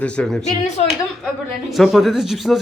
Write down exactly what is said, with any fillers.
Patateslerin hepsini. Birini soydum, öbürlerini hiç. Sen patates cipsi nasıl